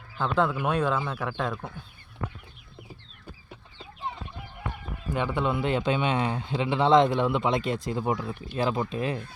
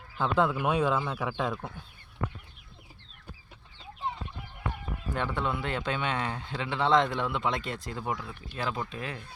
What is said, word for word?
அப்போ தான் அதுக்கு நோய் வராமல் கரெக்டாக இருக்கும். இந்த இடத்துல வந்து எப்போயுமே ரெண்டு நாளாக இதில் வந்து பழக்கியாச்சு இது போடுறதுக்கு இரை போட்டு.